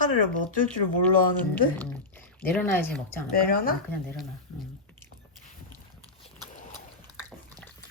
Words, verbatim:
카레를 뭐 어쩔 줄 몰라 하는데. 음, 음. 내려놔야지 먹지 않을까? 내려놔? 어, 그냥 내려놔. 음.